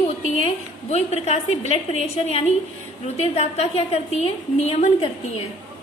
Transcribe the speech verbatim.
होती है वो एक प्रकार से ब्लड प्रेशर यानी हृदय दाब का क्या करती है, नियमन करती है।